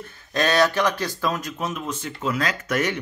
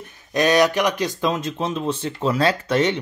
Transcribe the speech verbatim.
é aquela questão de quando você conecta ele,